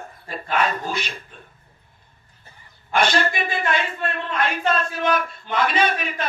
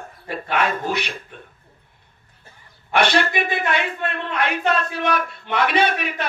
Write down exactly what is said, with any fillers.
तर काय होऊ शकतं? अशक्य ते काहीच नाही. म्हणून आईचा आशीर्वाद मागण्याकरिता